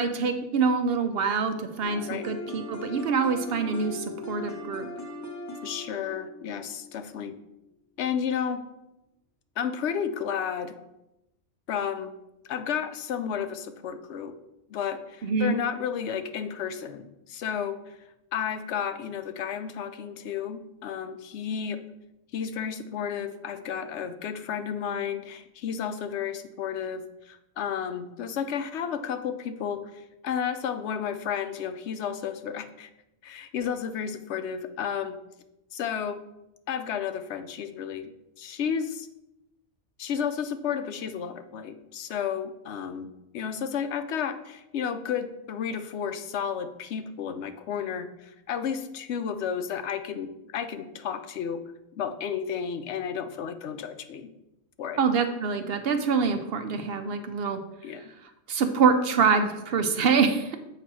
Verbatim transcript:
It might take, you know, a little while to find some right. good people, but you can always find a new supportive group. For sure. Yes, definitely. And, you know, I'm pretty glad from, I've got somewhat of a support group, but they're Mm-hmm. not really like in person. So I've got, you know, the guy I'm talking to, um, he he's very supportive. I've got a good friend of mine. He's also very supportive. Um, there's like I have a couple people, and I saw one of my friends, you know, he's also he's also very supportive. Um, so I've got another friend. She's really she's she's also supportive, but she's a lot of plate. So um, you know, so it's like I've got, you know, good three to four solid people in my corner. At least two of those that I can I can talk to about anything, and I don't feel like they'll judge me for it. Oh, that's really good. That's really important to have like a little Yeah. support tribe per se.